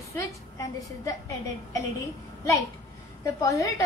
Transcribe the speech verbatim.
switch and this is the L E D light. The positive